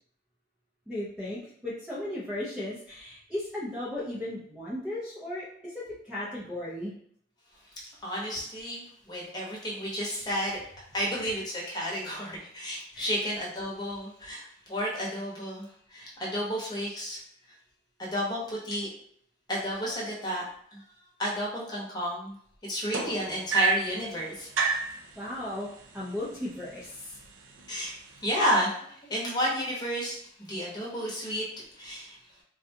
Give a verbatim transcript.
Do you think, with so many versions, is adobo even one dish or is it a category? Honestly, with everything we just said, I believe it's a category. Chicken adobo, pork adobo, adobo flakes, adobo puti, adobo sagata, adobo kangkong. It's really an entire universe. Wow, a multiverse. Yeah, in one universe, the adobo is sweet.